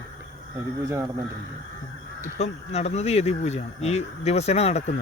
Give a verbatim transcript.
യതി പൂജ നടന്നുകൊണ്ടിരിക്കും. ഇപ്പം നടന്നത് യതി പൂജയാണ് ഈ ദിവസേന നടക്കുന്നത്.